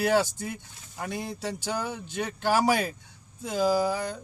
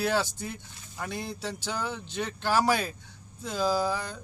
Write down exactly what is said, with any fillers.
हे असती आणि त्यांचं जे काम आहे